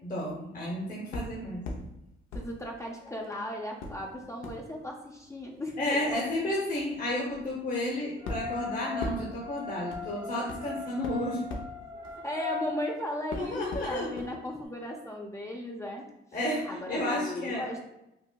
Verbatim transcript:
Dó. Aí não tem o que fazer mais. Se tu trocar de canal, ele abre só um olho e você tá assistindo. É, é sempre assim. Aí eu cutuco ele pra acordar. Não, eu tô acordada. Tô só descansando hoje. É, a mamãe fala isso, tá? Na configuração deles, é. É, agora eu acho que é.